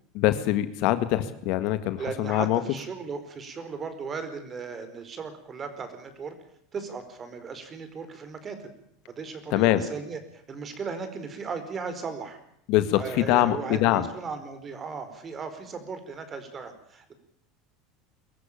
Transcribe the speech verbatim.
بس بي ساعات بتحصل، يعني أنا كان حصل لأن معايا حتى في موقف. الشغل في الشغل برضه وارد إن إن الشبكة كلّها بتاعة الnetwork تسقط، فما يبقاش في network في المكاتب، فده شيء طبيعي، بس تمام. هي المشكلة هناك إن في آي تي هيصلّح، بالضبط، في هي دعم هو في هيبقى دعم. مسؤول عن المواضيع، آه، في آه، في support هناك هيشتغل.